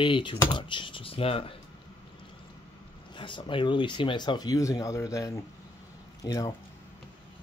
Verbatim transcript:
way too much. Just not, not something I really see myself using other than, you know,